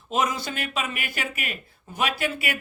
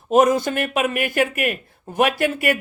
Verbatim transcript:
और उसने परमेश्वर के वचन के